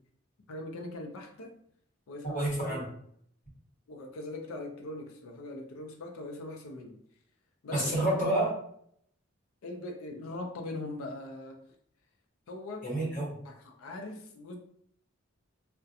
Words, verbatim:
باراميكانيكال البحتة ويفهم هو أحسن مني، يفهم. وكذلك بتاع الكترونكس، لو حاجة الكترونكس بحتة هو يفهم أحسن مني. بس بس الغلطة بقى. الب- الرابطة بينهم بقى، هو جميل أوي. عارف جزء